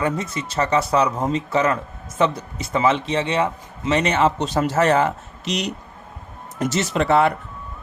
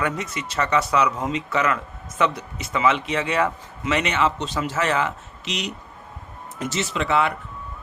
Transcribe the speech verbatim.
प्रारंभिक शिक्षा का सार्वभौमिकरण शब्द इस्तेमाल किया गया। मैंने आपको समझाया कि जिस प्रकार